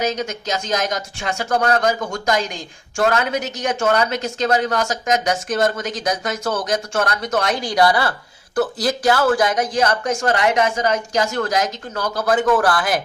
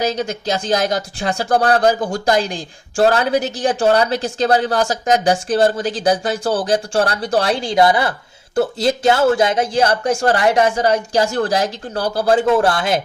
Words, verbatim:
करेंगे तो इक्यासी आएगा, तो छियासठ तो हमारा वर्ग होता ही नहीं। चौरानवे देखिएगा, चौरानवे किसके वर्ग में आ सकता है, दस के वर्ग में। देखिए दस दस सौ हो गया, तो चौरानवे तो आ ही नहीं रहा ना, तो ये क्या हो जाएगा, ये आपका इसमें राइट आंसर इक्यासी हो जाएगा क्योंकि नौ का वर्ग हो रहा है।